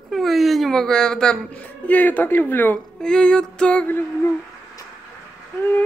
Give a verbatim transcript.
Ой, я не могу, я, там, я ее так люблю. Я ее так люблю.